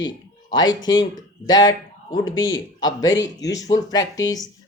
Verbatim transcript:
I think that would be a very useful practice